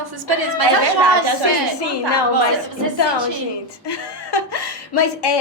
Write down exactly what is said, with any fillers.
nossa experiência, mas é verdade, a gente sim, não, mas você então, gente. Mas é